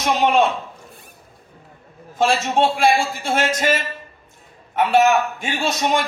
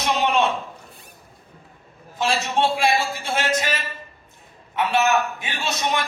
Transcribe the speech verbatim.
সম্মেলন ফলে যুবকরা একত্রিত হয়েছে। আমরা দীর্ঘ সময়